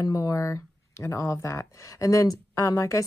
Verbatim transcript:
more and all of that. And then, um, like I